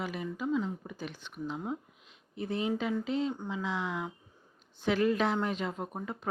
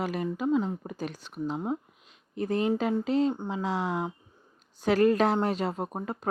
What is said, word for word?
ఏంటో మనం ఇప్పుడు తెలుసుకుందాము. ఇదేంటంటే మన సెల్ డ్యామేజ్ అవ్వకుండా